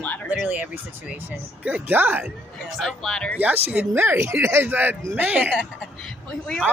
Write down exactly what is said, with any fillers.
Flattered. Literally every situation. Good God. Yeah. So flattered. Y'all should get married. Man. we, we